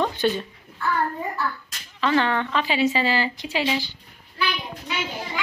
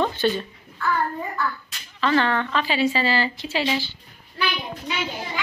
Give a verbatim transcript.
Hop sözü. Ana, aferin sana. Git əyləş.